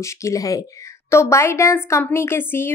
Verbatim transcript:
मुश्किल है। तो बाइडेंस कंपनी के सीईओ